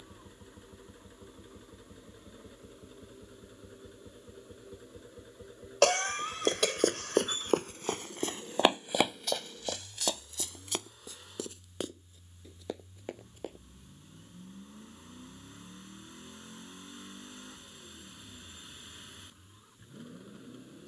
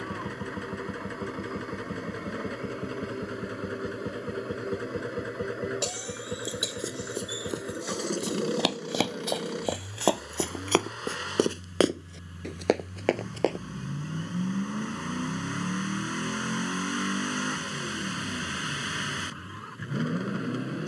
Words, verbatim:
(no speech)